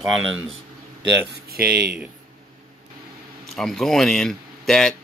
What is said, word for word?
Pollen's Death Cave. I'm going in that